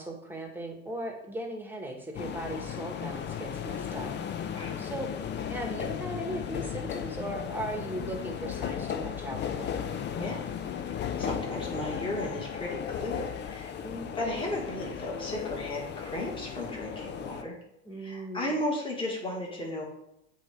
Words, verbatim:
muscle cramping or getting headaches if your body's salt balance gets messed up. So have you had any of these symptoms, or are you looking for signs to watch out for? Yeah. Sometimes my urine is pretty clear, but I haven't really felt sick or had cramps from drinking water. Mm. I mostly just wanted to know,